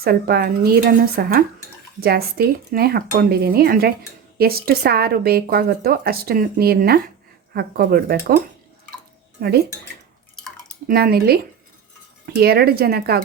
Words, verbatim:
ಸ್ವಲ್ಪ ನೀರನ್ನು ಸಹ ಜಾಸ್ತಿನೇ ಹಾಕ್ಕೊಂಡಿದ್ದೀನಿ. ಅಂದರೆ ಎಷ್ಟು ಸಾರು ಬೇಕಾಗುತ್ತೋ ಅಷ್ಟು ನೀರನ್ನ ಹಾಕ್ಕೊಬಿಡಬೇಕು. ನೋಡಿ, ನಾನಿಲ್ಲಿ ಎರಡು ಜನಕ್ಕಾಗ